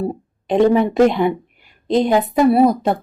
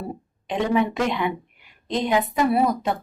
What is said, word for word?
Elementary hand. ఈ హస్తము